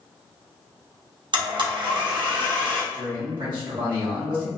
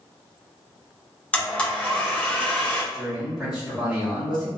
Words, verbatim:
Green, French Chobanian was